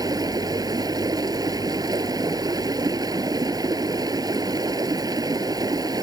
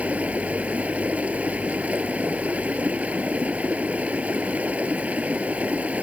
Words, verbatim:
(no speech)